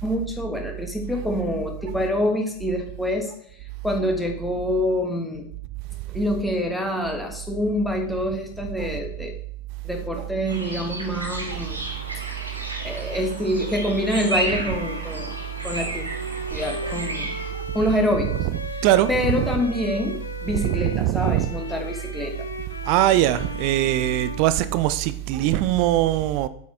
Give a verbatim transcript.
mucho, bueno, al principio como tipo aeróbics y después cuando llegó mm, lo que era la zumba y todas estas de, de deportes, digamos, más eh, esti- que combinan el baile con, con- con la actividad, con, con los aeróbicos. Claro. Pero también bicicleta, ¿sabes? Montar bicicleta. Ah, ya. Eh, tú haces como ciclismo